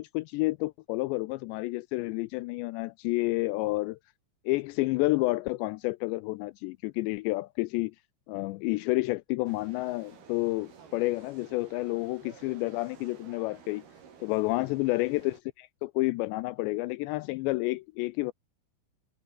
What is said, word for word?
कुछ कुछ चीजें तो फॉलो करूंगा तुम्हारी, जैसे रिलीजन नहीं होना चाहिए और एक सिंगल गॉड का कॉन्सेप्ट अगर होना चाहिए, क्योंकि देखिए आप किसी ईश्वरी शक्ति को मानना तो पड़ेगा ना। जैसे होता है लोगों को किसी से डराने की जो तुमने बात कही, तो भगवान से तो डरेंगे तो इससे एक तो कोई बनाना पड़ेगा, लेकिन हाँ सिंगल एक एक ही